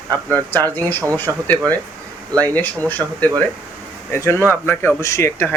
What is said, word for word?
আপনার চার্জিংয়ের সমস্যা হতে পারে, লাইনের সমস্যা হতে পারে। এজন্য আপনাকে অবশ্যই একটা